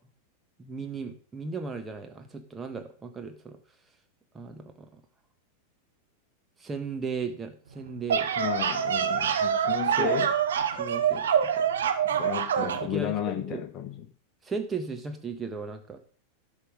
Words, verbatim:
ミニ、ミニマルじゃないな。ちょっとなんだろう。わかるその、あの、洗礼じゃ、洗礼。ああ、うん、気のせい気のせい。そうやって無駄がないみたいな感じ。センテンスにしなくていいけど、なんか、